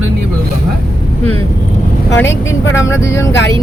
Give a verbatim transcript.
নিয়ে বেরোলাম। হ্যাঁ হুম অনেক দিন পর আমরা দুজন গাড়ি